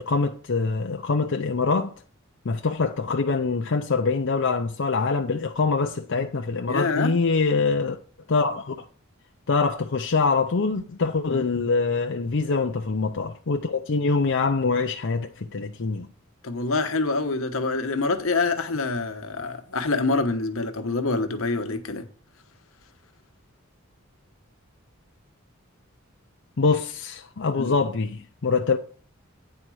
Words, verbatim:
إقامة إقامة الإمارات مفتوح لك تقريبا خمسة وأربعين دولة على مستوى العالم بالإقامة بس بتاعتنا في الإمارات ياه. دي. آه، تعرف تعرف تخشها على طول، تاخد ال- الفيزا وانت في المطار، و30 يوم يا عم وعيش حياتك في ال ثلاثين يوم. طب والله حلو قوي ده. طب الامارات ايه احلى احلى اماره بالنسبه لك، ابو ظبي ولا دبي ولا ايه الكلام؟ بص، أبو مم. ظبي مرتب